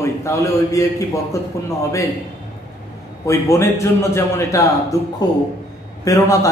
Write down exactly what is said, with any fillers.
তাহলে ওই বিয়ে কি বরকতপূর্ণ হবে? ওই বোনের জন্য যেমন এটা দুঃখ প্রেরণা